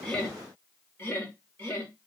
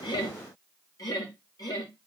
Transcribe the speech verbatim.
(no speech)